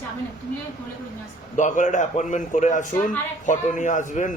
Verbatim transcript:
দরকার একটা অ্যাপয়েন্টমেন্ট করে আসুন, ফটো নিয়ে আসবেন,